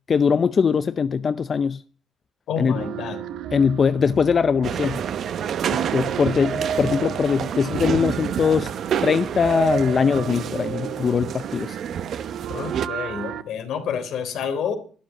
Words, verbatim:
que duró mucho, duró setenta y tantos años Oh en el, my God. en el poder, después de la revolución. Por, por, por ejemplo, por desde mil novecientos treinta al año dos mil, por ahí duró el partido. Ok, ok. No, pero eso es algo